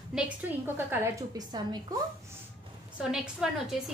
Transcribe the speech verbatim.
Next ఇంకొక colour చూపిస్తాను మీకు. సో నెక్స్ట్ వన్ వచ్చేసి